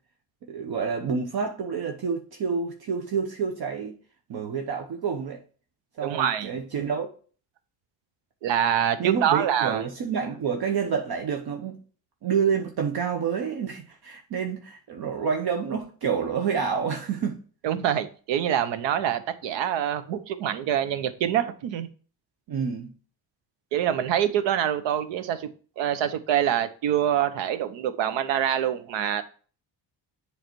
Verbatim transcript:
gọi là bùng phát lúc đấy, là thiêu thiêu thiêu thiêu thiêu cháy, mở huyệt đạo cuối cùng đấy, xong Đúng rồi rồi, ờ, chiến đấu. là Nhưng trước lúc đó đấy là kiểu sức mạnh của các nhân vật lại được nó đưa lên một tầm cao mới nên nó đánh đấm nó kiểu nó hơi ảo. đúng rồi, kiểu như là mình nói là tác giả ờ, bút sức mạnh cho nhân vật chính á. Ừ. Kiểu như là mình thấy trước đó Naruto với Sasuke, ờ, Sasuke là chưa thể đụng được vào Madara luôn, mà